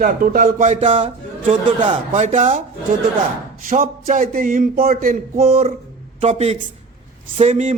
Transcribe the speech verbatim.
Total কয়টা? চোদ্দটা। কয়টা? চোদ্দটা। সবচাইতে ইম্পর্টেন্ট কোর টপিকস সেমি